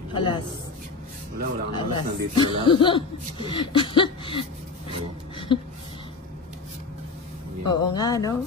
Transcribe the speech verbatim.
Alas. Wala, wala kang alas. Nandito na lang. Oo. Oo nga, no?